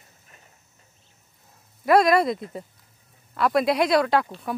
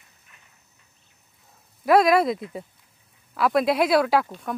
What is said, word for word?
राहू दे राहू दे तिथं आपण त्या ह्याच्यावर टाकू.